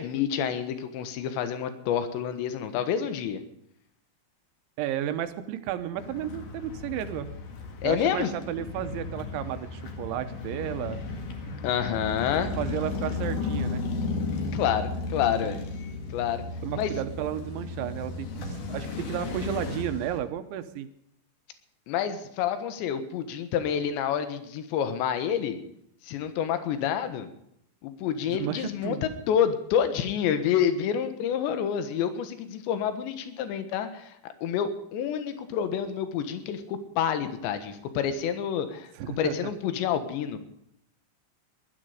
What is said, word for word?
permite ainda que eu consiga fazer uma torta holandesa, não. Talvez um dia. É, ela é mais complicada, mas também não tem muito segredo, não. Eu é mesmo? Mais chato ali fazer aquela camada de chocolate dela. Aham. Uhum. Fazer ela ficar certinha, né? Claro, claro, é. Claro. Tomar mas... cuidado pra ela não desmanchar, né? Ela tem que... Acho que tem que dar uma congeladinha nela, alguma coisa assim. Mas, falar com você, o pudim também, ele na hora de desenformar ele, se não tomar cuidado, o pudim ele desmonta tudo. todo, todinho, vira um trem horroroso. E eu consegui desenformar bonitinho também, tá? O meu único problema do meu pudim é que ele ficou pálido, tadinho. Ficou parecendo, ficou parecendo um pudim albino.